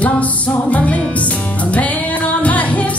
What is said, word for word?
Lost on my lips, a man on my hips.